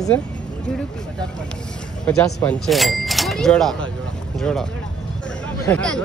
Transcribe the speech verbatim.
पचास पाँच जोड़ा जोड़ा